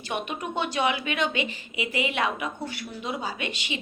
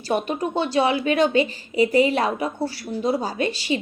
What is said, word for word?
যতটুকু জল বেরোবে এতেই লাউটা খুব সুন্দরভাবে সিদ্ধ